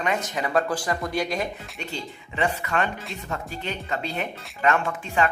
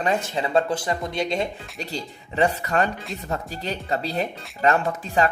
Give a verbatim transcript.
छह number question आपको दिया गया है। देखिए, रस खान किस भक्ति के कवि हैं? राम भक्ति